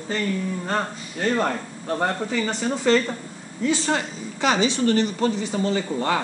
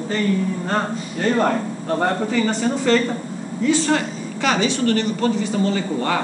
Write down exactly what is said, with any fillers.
proteína, e aí vai. Ela vai a proteína sendo feita. Isso é, cara, isso do nível, do ponto de vista molecular,